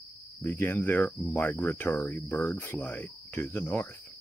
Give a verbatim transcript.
begin their migratory bird flight to the north.